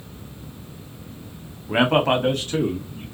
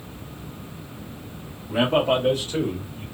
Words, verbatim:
Grandpapa does too.